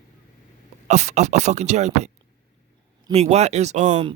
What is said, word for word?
a, a, a fucking cherry pick. I mean, why is um